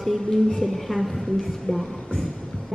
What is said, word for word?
Siblings should have wristbands.